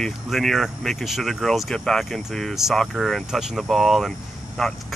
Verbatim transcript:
linear, making sure the girls get back into soccer and touching the ball and not